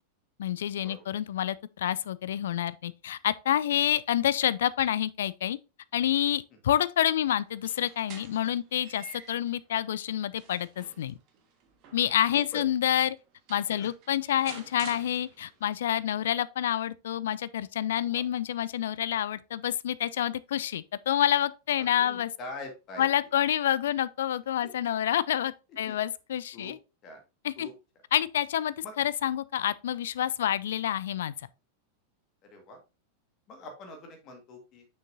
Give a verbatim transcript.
म्हणजे जेणेकरून तुम्हाला तो त्रास वगैरे होणार नाही. आता हे अंधश्रद्धा पण आहे काही-काही आणि हं. थोडं-थोडं मी मानते, दुसरं काही नाही. म्हणून ते जास्त करून मी त्या गोष्टींमध्ये पडतच नाही. मी आहे खूपच. सुंदर, माझा लूक पण छा छान आहे, माझ्या नवऱ्याला पण आवडतो, माझ्या घरच्यांना मेन म्हणजे माझ्या नवऱ्याला आवडतं. बस मी त्याच्यामध्ये खुश आहे. का तो मला बघतोय ना अजून बस. काय मला पाहिजे? कोणी बघू नको बघू, माझा नवरा मला बघतोय बस खुश आहे. खूप छान, खूप छान. आणि त्याच्यामध्येच मग खरं सांगू का आत्मविश्वास वाढलेला आहे माझा. अरे वाह! मग आपण अजून एक म्हणतो, की